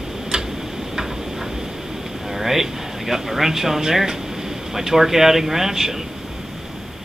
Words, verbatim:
Alright, I got my wrench on there, my torque adding wrench, and